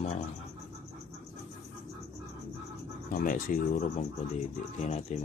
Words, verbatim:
Mamaya siguro magpadede. Tingnan natin.